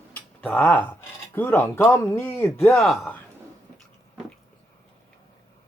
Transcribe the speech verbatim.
다 그런 겁니다.